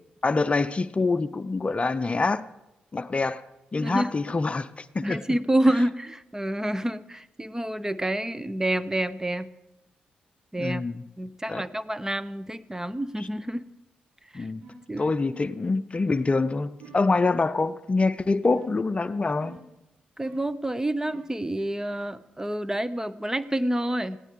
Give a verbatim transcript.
À, đợt này Chi Pu thì cũng, gọi là, nhảy át, mặt đẹp, nhưng hát thì không bằng. Cái Chi Pu, ừ, Chi Pu được cái đẹp, đẹp, đẹp. Đẹp, Ừm, chắc đấy. là các bạn nam thích lắm. Ừm, tôi Chứ thì thỉnh thính bình thường thôi. Ơ, ngoài ra bà có nghe K-pop lúc nào lúc nào không? K-pop tôi ít lắm, chỉ ờ, ừ đấy, bờ Blackpink thôi.